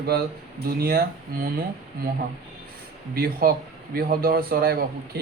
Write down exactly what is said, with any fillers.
বা দুনিয়া মনু মহা। বিহক, বি শব্দ হয় চৰাই বা পক্ষী।